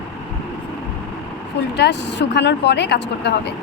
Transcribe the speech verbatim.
ফুলটা শুকানোর পরে কাজ করতে হবে।